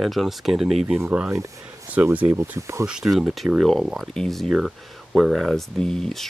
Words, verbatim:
edge on a Scandinavian grind, so it was able to push through the material a lot easier, whereas the